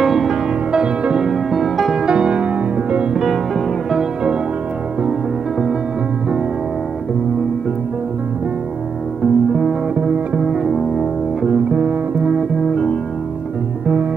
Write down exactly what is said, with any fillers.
(no speech)